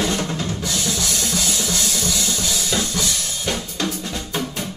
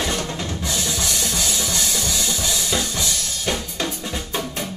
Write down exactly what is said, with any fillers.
(no speech)